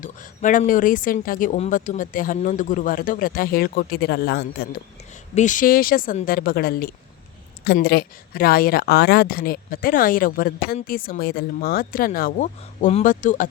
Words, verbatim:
Madam ನೀವು ರೀಸೆಂಟಾಗಿ ಒಂಬತ್ತು ಮತ್ತು ಹನ್ನೊಂದು ಗುರುವಾರದ ವ್ರತ ಹೇಳ್ಕೊಟ್ಟಿದ್ದೀರಲ್ಲ ಅಂತಂದು. ವಿಶೇಷ ಸಂದರ್ಭಗಳಲ್ಲಿ ಅಂದರೆ ರಾಯರ ಆರಾಧನೆ ಮತ್ತು ರಾಯರ ವರ್ಧಂತಿ ಸಮಯದಲ್ಲಿ ಮಾತ್ರ ನಾವು ಒಂಬತ್ತು